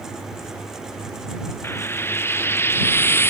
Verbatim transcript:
(no speech)